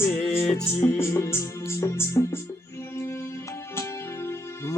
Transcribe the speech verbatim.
পেয়েছি।